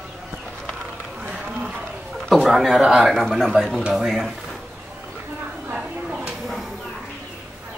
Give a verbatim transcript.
Turane arek-arek nambah-nambahi penggawean.